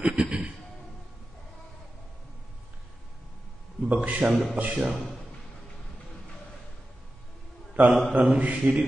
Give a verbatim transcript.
ਬਖਸ਼ੰਦ ਪਾਤਸ਼ਾਹ, ਧੰਨ ਧੰਨ ਸ਼੍ਰੀ